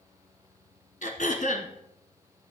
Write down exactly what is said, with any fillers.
(no speech)